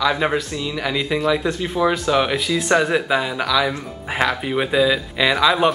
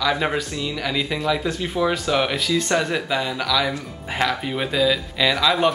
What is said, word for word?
I've never seen anything like this before, so if she says it, then I'm happy with it. And I love